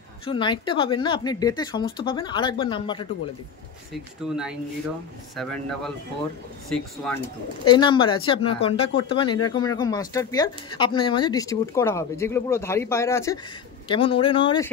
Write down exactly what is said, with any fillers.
শুধু নাইটটা পাবেন না, আপনি ডেতে সমস্ত পাবেন। আর একবার নাম্বারটা একটু বলে দিন। Six two nine zero seven double four six one two এই নাম্বার আছে, আপনারা কন্ট্যাক্ট করতে পারেন। এরকম এরকম মাস্টার পেয়ার আপনাদের মাঝে ডিস্ট্রিবিউট করা হবে, যেগুলো পুরো ধাড়ি পায়রা আছে। কেমন ওড়ে না ওড়ে